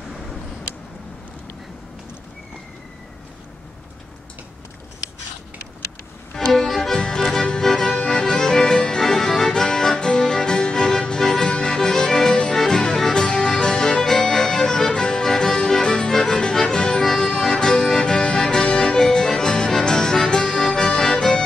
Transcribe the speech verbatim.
(no speech)